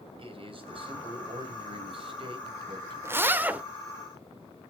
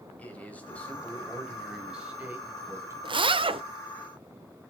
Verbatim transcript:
It is the simple, ordinary mistake that